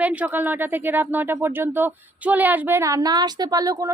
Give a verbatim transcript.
সকাল নয়টা থেকে রাত নয়টা পর্যন্ত চলে আসবেন। আর না আসতে পারলেও কোনো